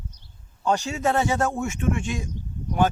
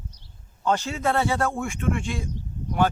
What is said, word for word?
aşırı derecede uyuşturucu madde